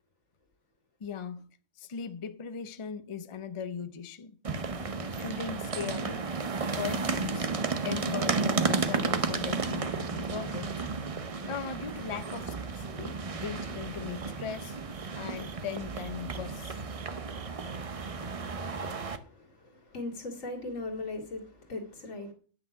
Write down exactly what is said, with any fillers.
Yeah, sleep deprivation is another huge issue. Students stay up for exams, employees are studying for deadlines and projects. Uh, due to lack of sleep, which ultimate stress and then time worse. And society normalizes it, it's right.